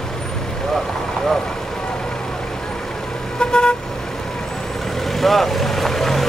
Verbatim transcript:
Stop. Stop.